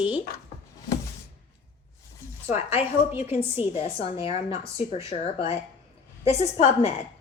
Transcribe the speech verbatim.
So I, I hope you can see this on there. I'm not super sure, but this is PubMed.